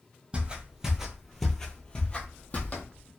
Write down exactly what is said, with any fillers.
(no speech)